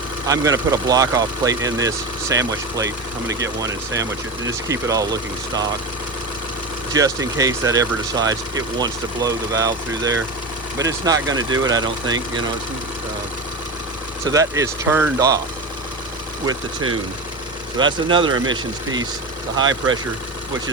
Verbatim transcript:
I'm going to put a block off plate in this sandwich plate. I'm going to get one and sandwich it and just keep it all looking stock, just in case that ever decides it wants to blow the valve through there. But it's not going to do it, I don't think. You know, it's, uh, so that is turned off with the tune. So that's another emissions piece, the high pressure, which is